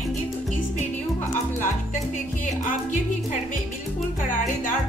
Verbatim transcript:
तो इस वीडियो को आप लास्ट तक देखिए। आपके भी घर में बिल्कुल करारेदार